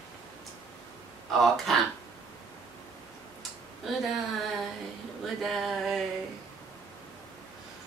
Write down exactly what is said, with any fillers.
อ๋อค่ะบ๊ายบายบ๊ายบาย